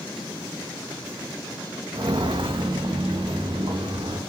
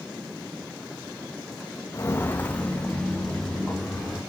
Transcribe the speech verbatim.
(no speech)